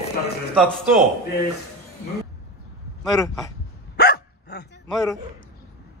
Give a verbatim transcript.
ふたつとノエル、はいノエル